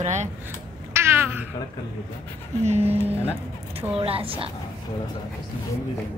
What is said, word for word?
रहा है कड़क कर लीजिए है ना, थोड़ा सा थोड़ा सा